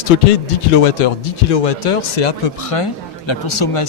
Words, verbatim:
Stocker dix kilowattheures. dix kilowattheures, c'est à peu près la consommation